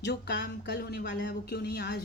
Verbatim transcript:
जो काम कल होने वाला है वो क्यों नहीं आज